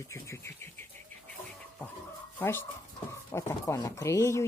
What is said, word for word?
Чуть-чуть, чуть-чуть, чуть-чуть. О, бачите? Отако накрию